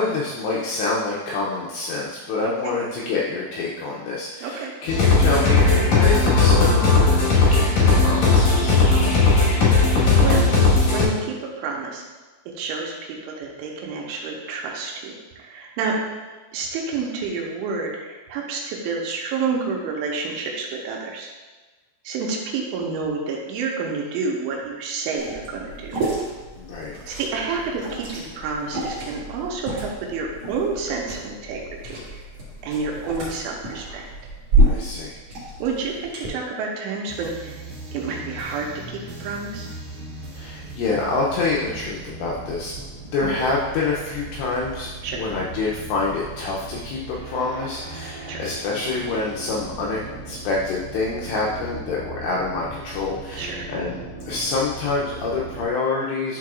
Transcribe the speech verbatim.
This might sound like common sense, but I wanted to get your take on this. Okay. Can you tell me, when you keep a promise, it shows people that they can actually trust you. Now, sticking to your word helps to build stronger relationships with others, since people know that you're going to do what you say you're going to do. Right. See, a habit of keeping promises can also help with your own sense of integrity and your own self-respect. I see. Would you like to talk about times when it might be hard to keep a promise? Yeah, I'll tell you the truth about this. There have been a few times sure. when I did find it tough to keep a promise, sure. especially when some unexpected things happened that were out of my control. Sure. And sometimes other priorities